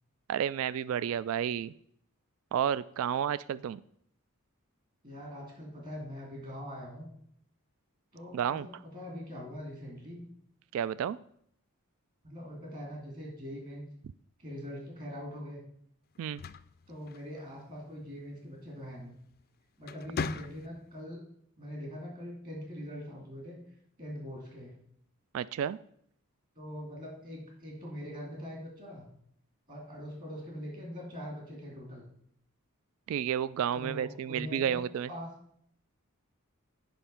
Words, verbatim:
अरे मैं भी बढ़िया भाई। और कहाँ हो आजकल तुम? यार आजकल पता है मैं अभी गांव आया हूँ। तो गाँव? मतलब पता है अभी क्या हुआ रिसेंटली। क्या बताओ। मतलब अभी पता है ना, जैसे जेई मेंस के रिजल्ट तो खैर आउट हो गए। हम्म। तो मेरे आसपास कोई जेई मेंस के बच्चे तो है नहीं। बट अभी रिसेंटली ना, कल मैंने देखा ना, कल टेंथ के रिजल्ट आउट हुए थे, टेंथ बोर्ड्स के। अच्छा। तो मतलब एक एक तो मेरे घर में था एक बच्चा, और अड़ोस पड़ोस के मिले के मतलब चार बच्चे थे टोटल। ठीक है, वो गांव तो में वैसे भी मिल भी गए उन्होंने होंगे तुम्हें। पास,